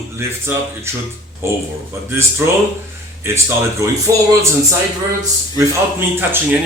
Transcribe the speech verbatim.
lifts up, it should hover. But this drone, it started going forwards and sidewards without me touching anything.